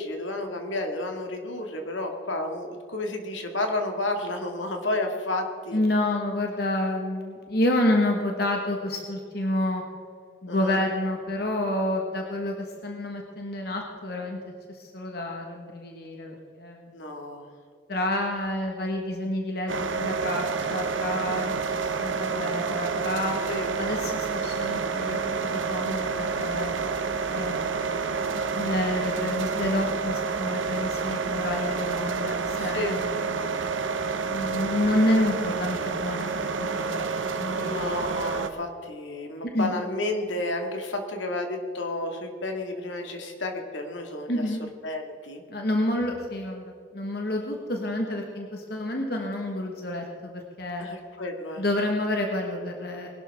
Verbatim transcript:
Dovevano cambiare, dovevano ridurre, però qua u come si dice, parlano, parlano, ma poi a fatti No, guarda, mhmm, io non ho votato quest'ultimo Ah-ah. governo, però da quello che stanno mettendo in atto veramente c'è solo da rabbrividire, perché No. tra vari disegni di legge sulla tratta, tra l'eccesso di violenza, tra Sì. adesso sta uscendo pure, diciamo, ehm, le le previs le norme sulle previsioni temporali delle donne al Sì. seno. Mhmm, non è importante come queste cose qua, No, quindi no, infatti, ma banalmente anche il fatto che aveva detto sui beni di prima necessità, che per noi sono gli Mh-mh. assorbenti. Ma non mollo sì vabbè, non mollo tutto solamente perché in questo momento non ho un gruzzoletto, perché Eh, quello è. dovremmo avere quello per